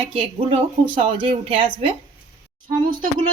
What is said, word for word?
কেকগুলো খুব সহজেই উঠে আসবে। সমস্তগুলো